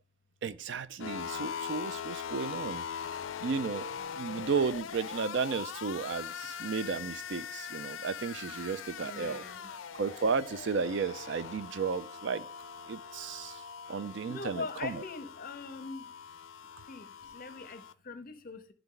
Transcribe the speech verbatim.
Exactly. So, so what's, what's going on? You know, though Regina Daniels too has made her mistakes, you know, I think she should just take her L. Yeah. Because for her to say that, yes, I did drugs, like, it's on the No, internet. but I Come on. mean, um, see, let me I, from this whole